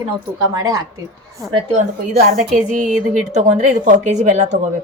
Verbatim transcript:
ನಾವು ತೂಕ ಮಾಡೇ ಹಾಕ್ತೀವಿ ಪ್ರತಿಯೊಂದಕ್ಕೂ. ಇದು ಅರ್ಧ ಕೆ ಜಿ ಇದು ಹಿಟ್ಟು ತೊಗೊಂಡ್ರೆ ಇದು ಪಾವು ಕೆ ಜಿ ಬೆಲ್ಲ ತೊಗೋಬೇಕು.